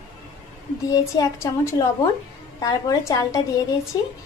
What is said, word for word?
দিয়েছি এক চামচ লবণ, তারপরে চালটা দিয়ে দিয়েছি।